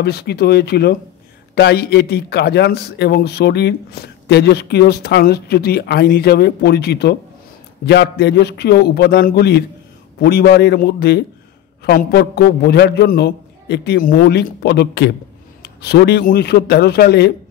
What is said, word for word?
আবিষ্কৃত হয়েছিল, তাই এটি কাজান্স এবং শরীর তেজস্ক্রিয় স্থানচ্যুতি আইন হিসাবে পরিচিত, যা তেজস্ক্রিয় উপাদানগুলির পরিবারের মধ্যে সম্পর্ক বোঝার জন্য একটি মৌলিক পদক্ষেপ। শরীর উনিশশো তেরো সালে